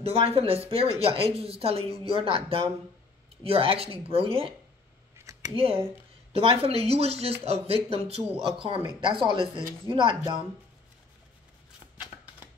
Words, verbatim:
Divine Feminine Spirit, your angels is telling you you're not dumb. You're actually brilliant. Yeah. Divine Feminine, you was just a victim to a karmic. That's all this is. You're not dumb.